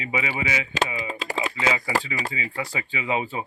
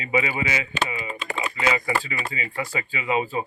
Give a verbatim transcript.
बरे बरे आपल्या कॉन्स्टिट्युएन्सीन इन्फ्रास्ट्रक्चर जावचो